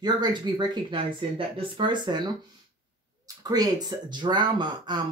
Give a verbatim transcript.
you're going to be recognizing that this person creates drama um,